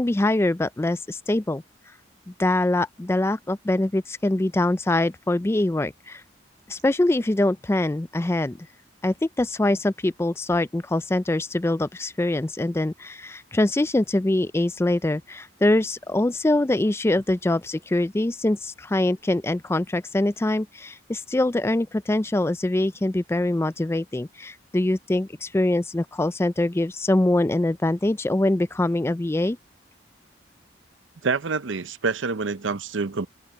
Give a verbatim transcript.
Be higher but less stable. The, la- the lack of benefits can be downside for B A work, especially if you don't plan ahead. I think that's why some people start in call centers to build up experience and then transition to V As later. There's also the issue of the job security since client can end contracts anytime. Still, the earning potential as a V A can be very motivating. Do you think experience in a call center gives someone an advantage when becoming a V A? Definitely, especially when it comes to